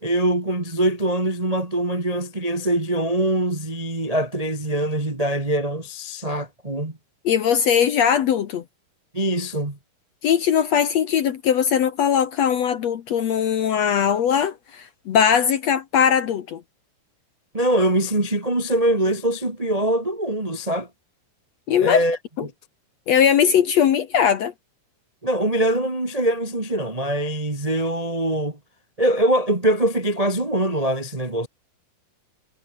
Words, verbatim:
Eu, com dezoito anos, numa turma de umas crianças de onze a treze anos de idade, era um saco. E você já adulto. Isso. Gente, não faz sentido, porque você não coloca um adulto numa aula básica para adulto. Não, eu me senti como se o meu inglês fosse o pior do mundo, sabe? É, Imagino. Eu ia me sentir humilhada. não, humilhado eu não cheguei a me sentir, não, mas eu. Eu, eu, eu, pior que eu fiquei quase um ano lá nesse negócio.